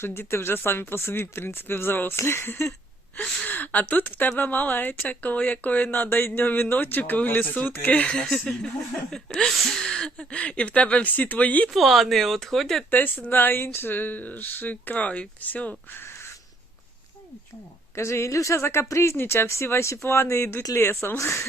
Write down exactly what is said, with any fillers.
що діти вже самі по собі, в принципі, взрослі. А тут в тебе малеча, коло якої треба і днем, і ночі, круглі сутки. І в тебе всі твої плани от ходять десь на інший край. Все. Каже, Ілюша закапризничав, всі ваші плани йдуть лісом.